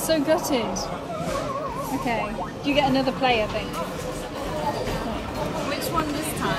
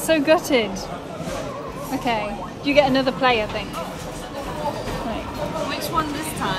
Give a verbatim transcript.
So gutted. Okay, you get another play, I think. Right. Which one this time?